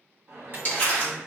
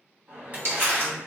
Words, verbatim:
(no speech)